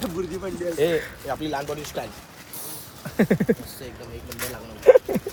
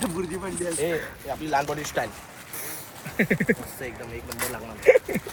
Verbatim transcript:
बुर्दी पडली. ए आपली लहानपणी स्टाईल एकदम एक नंबर लागणार.